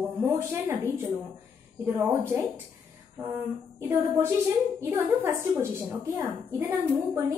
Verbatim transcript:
Motion அப்படின்னு சொல்லுவோம். இது ஒரு ஆப்ஜெக்ட், இதோட பொசிஷன் இது வந்து ஃபர்ஸ்ட் பொசிஷன். ஓகே, இதை நான் மூவ் பண்ணி